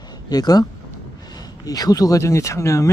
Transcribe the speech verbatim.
얘가 이 효소 과정에 참여하면